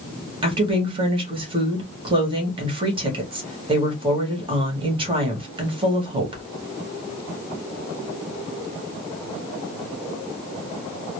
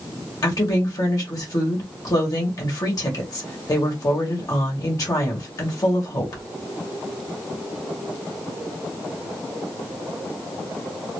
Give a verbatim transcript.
After being furnished with food, clothing, and free tickets, they were forwarded on in triumph and full of hope.